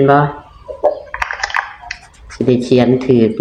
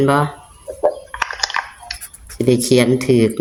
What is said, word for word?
บ่สิได้เขียนถูก